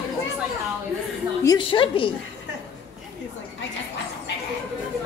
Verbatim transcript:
Just like Allie, this is not. You should be. He's like, I just